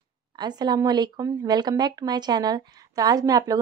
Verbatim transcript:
अस्सलामुअलैकुम, welcome back to my channel. तो आज मैं आप लोगों